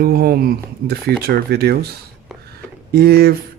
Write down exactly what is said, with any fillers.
new home in the future videos. If